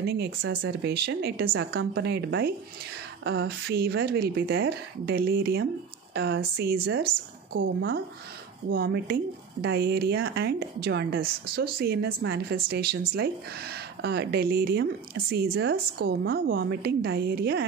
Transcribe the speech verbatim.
Exacerbation, it is accompanied by uh, fever will be there, delirium, uh, seizures, coma, vomiting, diarrhea and jaundice. So C N S manifestations like uh, delirium, seizures, coma, vomiting, diarrhea